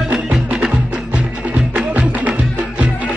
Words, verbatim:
(no speech)